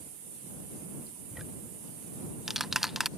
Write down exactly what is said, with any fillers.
(no speech)